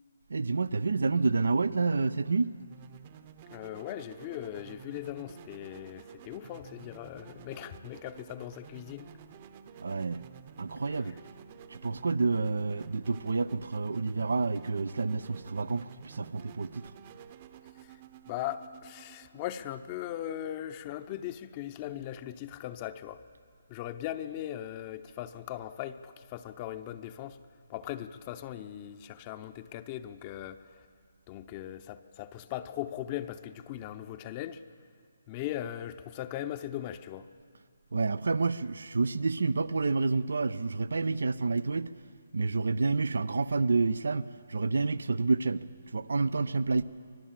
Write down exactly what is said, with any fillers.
Eh, dis-moi, t'as vu les annonces de Dana White là euh, cette nuit? Euh, ouais, j'ai vu, euh, j'ai vu les annonces, c'était, c'était ouf, hein, de se dire, euh, le mec, le mec a fait ça dans sa cuisine. Ouais, incroyable. Tu penses quoi de, euh, de Topuria contre euh, Oliveira et que Islam Nation se trouve vacant pour qu'ils puissent affronter pour le titre? Bah, moi je suis un peu, euh, je suis un peu déçu que Islam il lâche le titre comme ça, tu vois. J'aurais bien aimé euh, qu'il fasse encore un fight pour qu'il fasse encore une bonne défense. Bon, après, de toute façon, il cherchait à monter de K T, donc, euh, donc euh, ça, ça pose pas trop problème parce que du coup, il a un nouveau challenge. Mais euh, je trouve ça quand même assez dommage, tu vois. Ouais, après, moi, je, je suis aussi déçu, mais pas pour les mêmes raisons que toi. Je- J'aurais pas aimé qu'il reste en lightweight, mais j'aurais bien aimé, je suis un grand fan de Islam, j'aurais bien aimé qu'il soit double champ. Tu vois, en même temps, champ light.